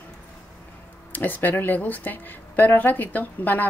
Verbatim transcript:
Espero les guste, pero al ratito van a